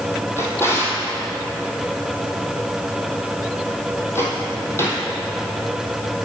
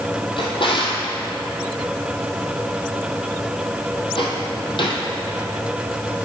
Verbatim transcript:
(no speech)